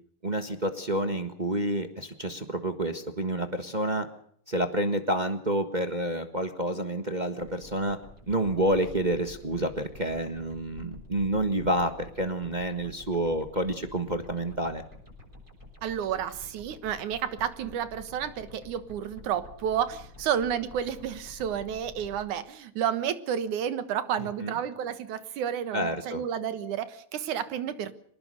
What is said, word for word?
una situazione in cui è successo proprio questo, quindi una persona se la prende tanto per qualcosa, mentre l'altra persona non vuole chiedere scusa perché non non gli va, perché non è nel suo codice comportamentale. Allora sì, ma e mi è capitato in prima persona perché io purtroppo sono una di quelle persone e vabbè, lo ammetto ridendo, però quando mi Mh-mh. trovo in quella situazione non c'è Certo. nulla da ridere, che se la prende per